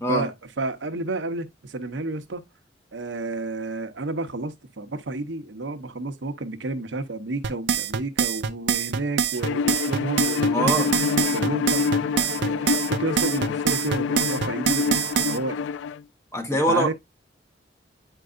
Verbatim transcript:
ف... اه. فقبل بقى قبل ما اسلمها له يا اسطى، آه انا بقى خلصت، فبرفع ايدي اللي هو بقى خلصت، هو كان بيتكلم مش عارف امريكا ومش امريكا وهناك اه. كنت لسه برفع ايدي، هو هتلاقيه انت ولا عارف